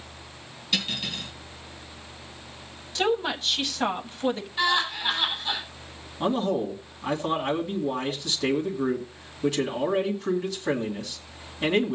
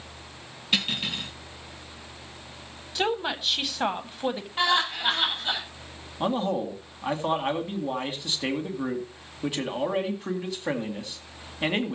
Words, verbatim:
So much she saw before the... On the whole, I thought I would be wise to stay with a group which had already proved its friendliness, and in